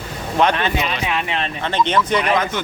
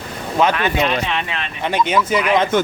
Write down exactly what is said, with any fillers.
વાતું જ ન હોય અને ગેમ સિવાય કે વાતું